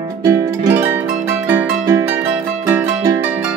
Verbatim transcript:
(no speech)